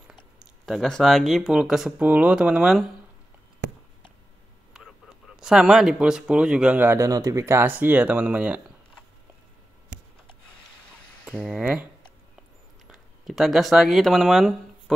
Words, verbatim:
Kita gas lagi pool ke sepuluh teman-teman. Sama di pool sepuluh juga nggak ada notifikasi ya teman-teman ya. Oke. Kita gas lagi teman-teman.